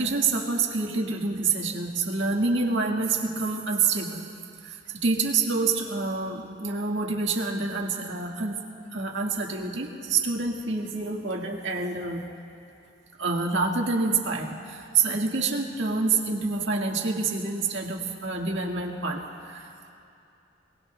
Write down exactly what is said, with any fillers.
Teachers suffer greatly during this session, so learning environments become unstable. So teachers lost, uh, you know, motivation under uns uh, un uh, uncertainty. So student feels, you know, burdened and uh, uh, rather than inspired. So education turns into a financial decision instead of uh, development one.